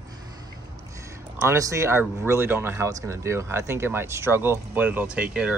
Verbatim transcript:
Honestly, I really don't know how it's gonna do. I think it might struggle, but it'll take it, or